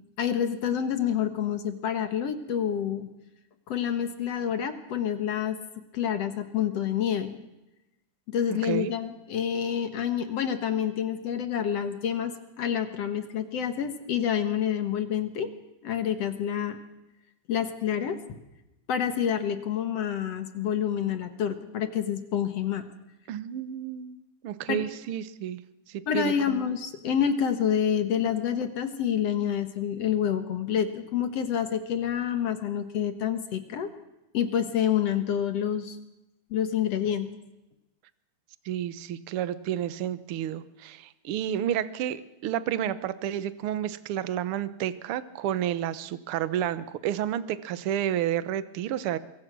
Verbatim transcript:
Hay recetas donde es mejor como separarlo y tú con la mezcladora pones las claras a punto de nieve. Entonces Ok, luego ya, eh, añ- bueno, también tienes que agregar las yemas a la otra mezcla que haces y ya de manera envolvente agregas la, las claras para así darle como más volumen a la torta, para que se esponje más. mm, ok, Pero, sí, sí, sí pero tiene como... digamos, en el caso de, de las galletas, sí le añades el, el huevo completo, como que eso hace que la masa no quede tan seca y pues se unan todos los, los ingredientes. Sí, sí, claro, tiene sentido. Y mira que la primera parte dice como mezclar la manteca con el azúcar blanco. ¿Esa manteca se debe derretir? O sea,